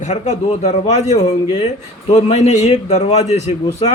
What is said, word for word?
घर का दो दरवाजे होंगे तो मैंने एक दरवाजे से घुसा